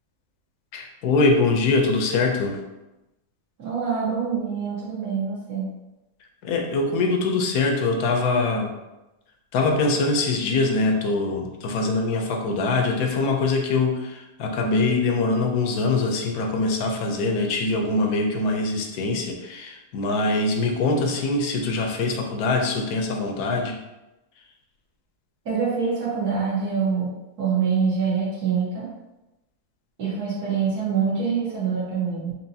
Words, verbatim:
Oi, bom dia, tudo certo? Olá, bom dia, tudo bem, e você? É, eu comigo tudo certo. Eu tava, tava pensando esses dias, né? Tô, tô fazendo a minha faculdade, até foi uma coisa que eu acabei demorando alguns anos assim para começar a fazer, né? Tive alguma meio que uma resistência, mas me conta assim, se tu já fez faculdade, se tu tem essa vontade. Eu já fiz faculdade, eu formei em engenharia química e foi uma experiência muito enriquecedora para mim.